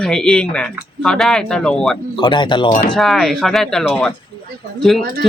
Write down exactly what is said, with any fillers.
ให้เองน่ะเขาได้ตลอดเขาได้ตลอดใช่เขาได้ตลอดถึง